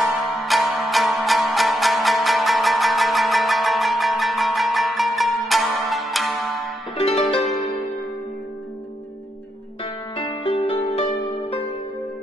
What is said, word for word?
(no speech)